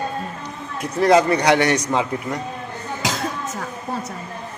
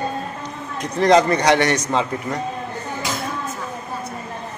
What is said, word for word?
कितने आदमी घायल हैं इस मारपीट में?